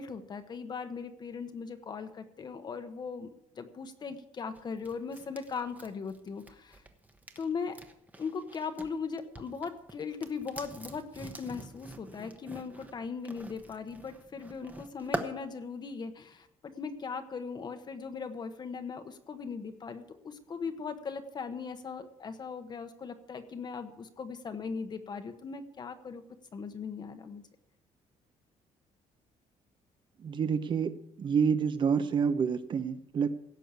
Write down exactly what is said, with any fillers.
होता है। कई बार मेरे पेरेंट्स मुझे कॉल करते हैं और वो जब पूछते हैं कि क्या कर रही हो, और मैं उस समय काम कर रही होती हूँ, तो मैं उनको क्या बोलूँ, मुझे बहुत गिल्ट भी बहुत बहुत गिल्ट महसूस होता है कि मैं उनको टाइम भी नहीं दे पा रही, बट फिर भी उनको समय देना ज़रूरी है। बट मैं क्या करूँ? और फिर जो मेरा बॉयफ्रेंड है, मैं उसको भी नहीं दे पा रही हूँ, तो उसको भी बहुत गलतफ़हमी ऐसा ऐसा हो गया, उसको लगता है कि मैं अब उसको भी समय नहीं दे पा रही हूँ, तो मैं क्या करूँ? कुछ समझ में नहीं आ रहा मुझे। जी देखिए, ये जिस दौर से आप गुज़रते हैं लग